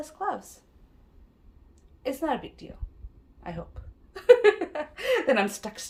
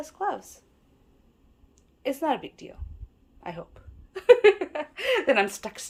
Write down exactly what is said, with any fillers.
gloves. It's not a big deal, I hope. Then I'm stuck